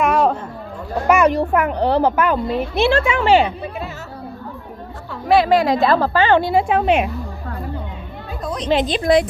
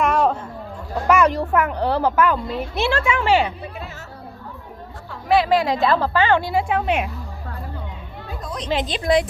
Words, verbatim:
เป้าเป้าอยู่ฟังเออมาเป้ามีนี่นะเจ้าแม่แม่แม่ไหนจะเอามาเป้านี่นะเจ้าแม่แม่ยิบเลย